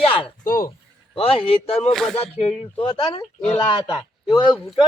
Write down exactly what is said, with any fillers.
યાર તો ઓ હેતરમાં બધા ખેડૂતો હતા ને એ લાયા હતા એવો ભૂટો